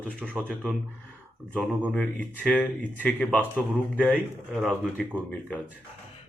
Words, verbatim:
যথেষ্ট সচেতন জনগণের ইচ্ছে ইচ্ছেকে বাস্তব রূপ দেয় রাজনৈতিক কর্মীর কাজ।